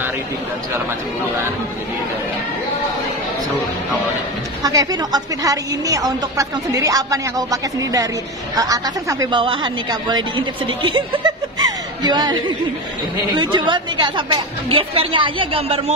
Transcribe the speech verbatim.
reading dan segala macam dulu kan, jadi kayak seru awalnya. Kak Kevin, outfit hari ini untuk presscon sendiri apa nih yang kamu pakai sendiri dari uh, atasan sampai bawahan nih Kak, boleh diintip sedikit? Gimana? Lucu banget nih Kak, sampai gespernya aja gambar